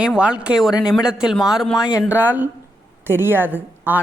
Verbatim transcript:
என் வாழ்க்கை ஒரு நிமிடத்தில் மாறுமா என்றால் தெரியாது.